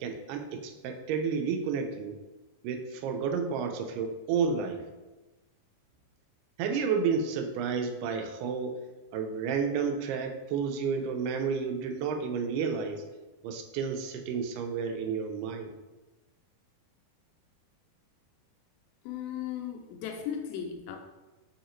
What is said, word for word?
can unexpectedly reconnect you with forgotten parts of your own life. Have you ever been surprised by how a random track pulls you into a memory you did not even realize was still sitting somewhere in your mind? Mm, definitely. Uh,